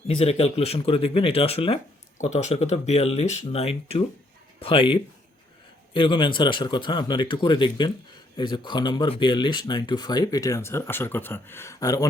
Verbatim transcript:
নিজেরা ক্যালকুলেশন করে দেখবেন এটা আসলে কত আসার কথা, বিয়াল্লিশ নাইন টু ফাইভ এরকম অ্যান্সার আসার কথা। আপনারা একটু করে দেখবেন, এই যে খ নাম্বার বিয়াল্লিশ নাইন টু ফাইভ এটা অ্যান্সার আসার কথা। আর